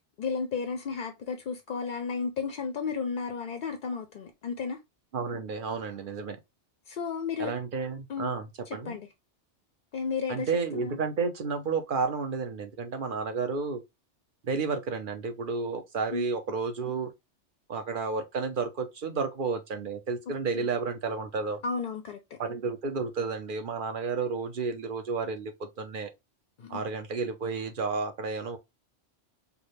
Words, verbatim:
వీళ్ళని పేరెంట్స్‌ని హ్యాపీగా చూసుకోవాలి అన్న ఇంటెన్షన్‌తో మీరున్నారు అనేది అర్థమవుతుంది. అంతేనా? అవునండి. అవునండి. నిజమే. సో, మీరు ఎలా అంటే హ్మ్. ఆ! చెప్పండి. చెప్పండి. ఏ మీరేదో అంటే చెప్తున్నారు? ఎందుకంటే చిన్నప్పుడు ఒక కారణం ఉండేదండి. ఎందుకంటే మా నాన్నగారు డైలీ వర్కర్ అండి. అంటే ఇప్పుడు ఒకసారి హ్మ్. ఒకరోజు అక్కడ వర్క్ అనేది దొరకొచ్చు, దొరకపోవచ్చండి. తెలుసు కదండీ ఓకే. డైలీ లేబర్ అంటే ఎలాగుంటదో. అవునవును. కరెక్టే. పని దొరికితే దొరుకుతదండి. మా నాన్నగారు రోజు ఎళ్లి రోజువారీ ఎళ్లి పొద్దున్నే హ్మ్. ఆరు గంటలకెళ్ళిపోయి జా అక్కడ ఏమన్నా